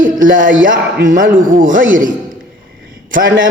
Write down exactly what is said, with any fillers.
la ya'maluhu ghairi. Fana